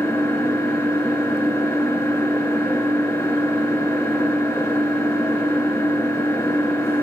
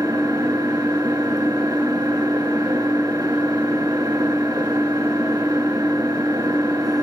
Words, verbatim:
(no speech)